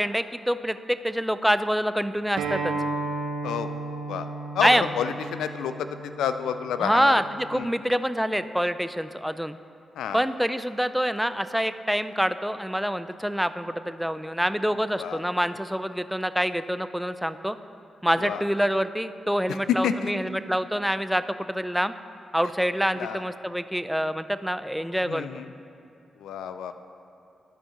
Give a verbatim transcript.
Trend आहे, की तो प्रत्येक त्याचे लोकं आजूबाजूला कंटिन्यू असतातच. हो, वाह! हो, कायम. पॉलिटिशियन आहे तर लोकं तर तिथं आजूबाजूला हां, राहणारच. त्याचे खूप हं. मित्र पण झालेत पॉलिटिशियन्स अजून. हां. पण तरीसुद्धा तो आहे ना, असा एक टाईम काढतो आणि मला म्हणतो, "चल ना, आपण कुठेतरी जाऊन येऊ." आणि आम्ही दोघंच असतो. वाह! ना माणसासोबत घेतो, ना काही घेतो, ना कोणाला सांगतो. माझं टू वाह! व्हीलरवरती तो हेल्मेट लावतो, मी हेल्मेट लावतो आणि आम्ही जातो कुठेतरी लांब आउटसाइडला आणि तिथं छान. मस्तपैकी अ, म्हणतात ना, एन्जॉय हं, करतो. हं. वाह, वाह!